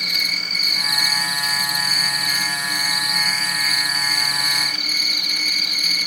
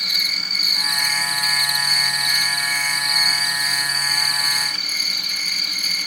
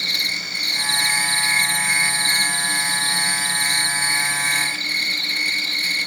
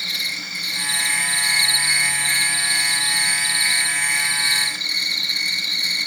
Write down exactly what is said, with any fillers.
(no speech)